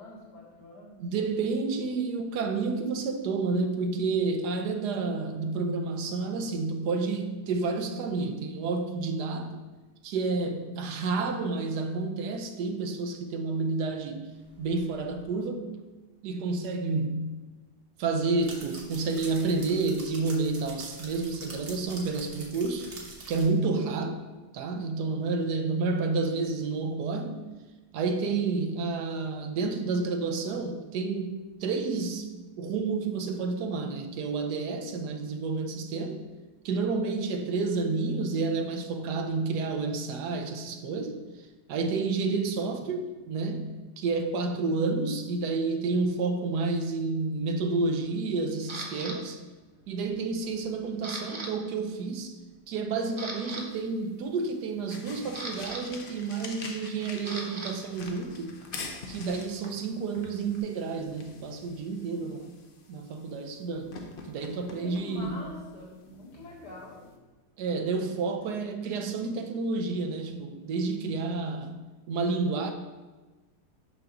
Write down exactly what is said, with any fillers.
Depende o caminho que você toma, né? Porque a área da, de programação, ela é assim, tu pode ter vários caminhos. Tem o autodidata, que é raro, mas acontece. Tem pessoas que têm uma habilidade bem fora da curva e conseguem fazer, tipo, conseguem aprender, desenvolver e tal, mesmo sem graduação, apenas com curso, que é muito raro, tá? Então, na maior, na maior parte das vezes não ocorre. Aí tem, a, dentro das graduações, tem três rumos que você pode tomar, né? Que é o A D S, Análise de Desenvolvimento de Sistema, que normalmente é três aninhos e ela é mais focada em criar website, essas coisas. Aí tem Engenharia de Software, né? Que é quatro anos, e daí tem um foco mais em metodologias e sistemas. E daí tem Ciência da Computação, que é o que eu fiz, que é basicamente tem tudo que tem nas duas faculdades e mais Engenharia da Computação junto, que daí são cinco anos integrais, né? Tu passa o dia inteiro na, na faculdade estudando. E daí tu aprende... Massa, muito legal. É, daí o foco é criação de tecnologia, né? Tipo, desde criar uma linguagem,